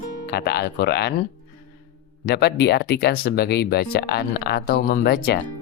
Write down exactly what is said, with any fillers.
Kata Al-Quran dapat diartikan sebagai bacaan atau membaca.